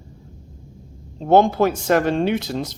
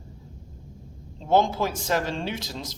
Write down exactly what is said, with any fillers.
one point seven newtons